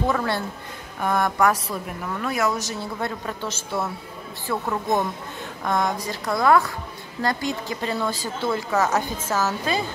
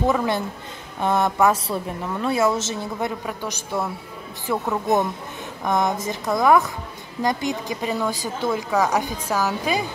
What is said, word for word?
кормлен а, по-особенному. Ну, я уже не говорю про то, что все кругом а, в зеркалах. Напитки приносят только официанты,